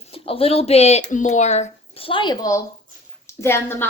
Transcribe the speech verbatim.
a little bit more pliable than the